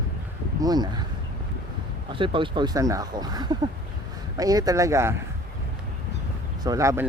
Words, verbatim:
muna. Actually pawis-pawisan na ako. Mainit talaga. So laban